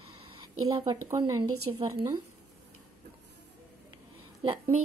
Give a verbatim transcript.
ఇలా పట్టుకోండి చివరన. మీ